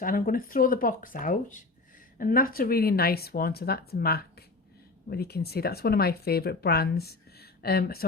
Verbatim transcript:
and I'm going to throw the box out, and that's a really nice one. So that's MAC. Well, you can see that's one of my favorite brands. Um, so